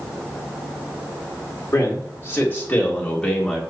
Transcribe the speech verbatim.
Bryn, sit still and obey my